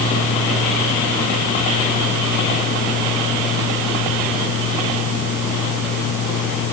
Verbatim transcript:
(no speech)